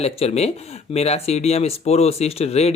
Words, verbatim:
lecture में मेरा सीडियम sporocyst red